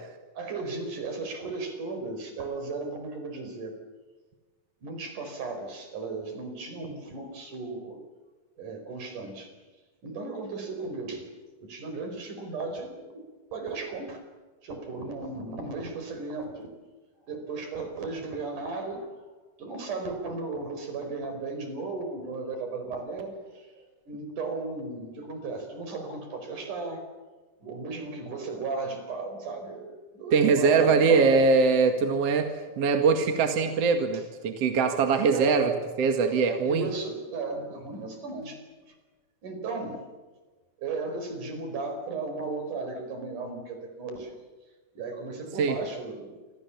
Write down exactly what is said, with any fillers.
Acredite, essas coisas todas, elas eram, como eu vou dizer, muito espaçadas, elas não tinham um fluxo é, constante. Então, o que aconteceu comigo? Eu tinha grande dificuldade em pagar as contas. Tipo, num, num mês de procedimento, depois para três milionários, tu não sabe quando você vai ganhar bem de novo, quando vai acabar valendo. Então, o que acontece? Tu não sabe quanto pode gastar, ou mesmo que você guarde, sabe? Tem reserva ali, é, tu não é, não é bom de ficar sem emprego, né? Tu tem que gastar da reserva que tu fez ali, é ruim. Isso, é, é ruim, exatamente. Então, é, eu decidi mudar para uma outra área que eu também amo, que é tecnologia. E aí comecei por Sim. baixo,